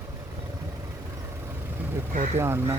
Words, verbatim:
ਦੇਖੋ ਧਿਆਨ ਨਾਲ।